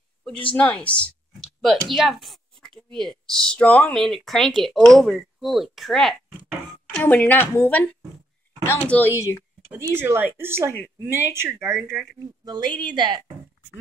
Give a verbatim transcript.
which is nice. But you gotta be a strong man to crank it over. Holy crap. And when you're not moving, that one's a little easier. But these are like, this is like a miniature garden tractor. The lady that